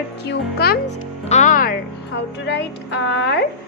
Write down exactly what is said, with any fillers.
Q comes R. How to write R?